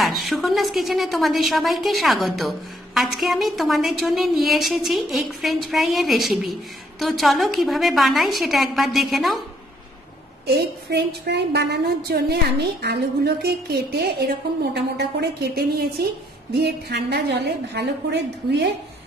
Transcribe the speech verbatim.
সুকন্যাস কিচেনে তোমাদের সবাইকে স্বাগত। আজকে আমি তোমাদের জন্য নিয়ে এসেছি এগ ফ্রেঞ্চ ফ্রাই এর রেসিপি। তো চলো কিভাবে বানাই সেটা একবার দেখে নাও। এগ ফ্রেঞ্চ ফ্রাই বানানোর জন্য আমি আলুগুলোকে কেটে এরকম মোটা মোটা করে কেটে নিয়েছি, দিয়ে ঠান্ডা জলে ভালো করে ধুয়ে